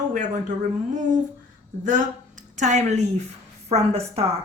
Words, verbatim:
we are going to remove the time leaf from the stalk.